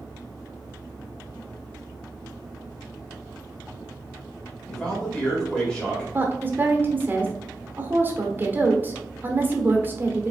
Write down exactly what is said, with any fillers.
He found that the earthquake shock. But as Barrington says, a horse won't get oats unless he works steady.